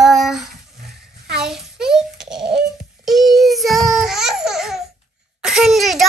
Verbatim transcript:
Uh, I think it is a uh, hundred dollars.